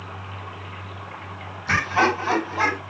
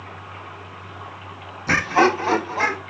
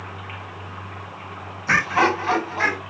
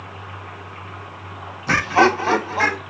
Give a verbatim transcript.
(no speech)